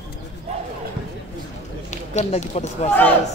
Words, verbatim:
Kan lagi pada sebasis